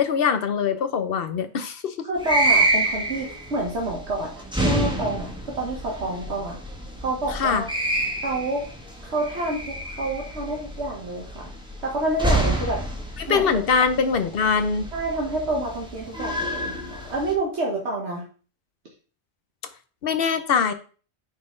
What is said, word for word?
ทุกอย่างจังเลยพวกของหวานเนี่ยคือตองอ่ะเป็นคนที่เหมือนสมัยก่อนอ่ะแม่ตองอ่ะคือตอนที่เขาท้องตองอ่ะเขาบอกว่าเขาเขาทานเขาทานได้ทุกอย่างเลยค่ะแต่เขาทานได้ทุกอย่างคือแบบไม่เป็นเหมือนกันเป็นเหมือนกันใช่ทำให้โตมาตองกินทุกอย่างเลยแล้วไม่รู้เกี่ยวหรือเปล่านะไม่แน่ใจ